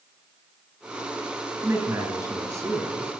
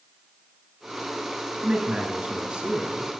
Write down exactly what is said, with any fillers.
To make matters more clear,